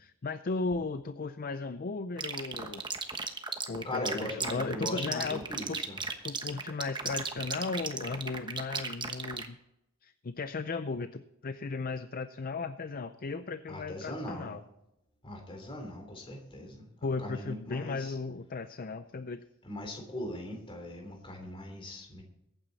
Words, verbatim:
Mas tu, tu curte mais hambúrguer ou, ou Cara, eu gosto mais, agora eu tu, gosto na mais real, de tu, tu, pizza. tu curte mais tradicional ou hambúrguer na, no, em questão de hambúrguer, tu prefere mais o tradicional ou artesanal? Porque eu prefiro mais o Artesanal. tradicional. Artesanal, com certeza. A Pô, eu carne é prefiro muito bem mais mais, o, o tradicional, tá doido. é mais suculenta, é uma carne mais,